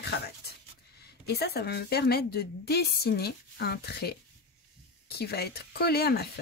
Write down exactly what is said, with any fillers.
cravate. Et ça, ça va me permettre de dessiner un trait qui va être collé à ma feuille.